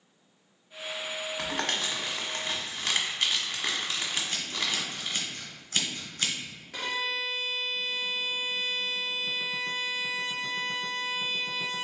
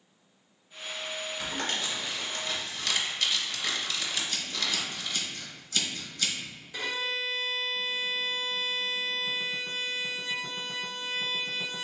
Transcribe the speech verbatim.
(no speech)